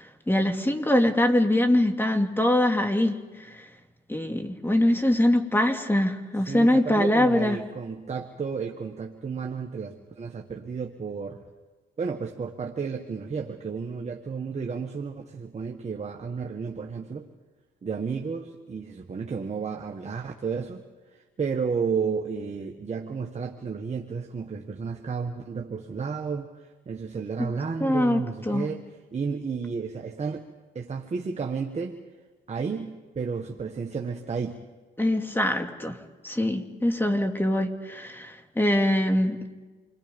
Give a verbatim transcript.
Y a las cinco de la tarde el viernes estaban todas ahí. Y bueno, eso ya no pasa, o sea, Sí, no se hay ha perdido como palabra. el contacto, el contacto humano entre las personas se ha perdido por, bueno, pues por parte de la tecnología, porque uno ya todo el mundo, digamos, uno se supone que va a una reunión, por ejemplo, de amigos y se supone que uno va a hablar, todo eso, pero eh, ya como está la tecnología, entonces como que las personas cada uno anda por su lado, en su celular hablando, no sé Exacto. qué, y, y o sea, están, están físicamente ahí, pero su presencia no está ahí. Exacto, sí, eso es lo que voy. Em,